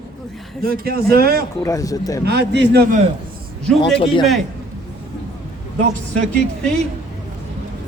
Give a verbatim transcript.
de quinze heures à dix-neuf heures. J'ouvre les guillemets. Donc ce qui crie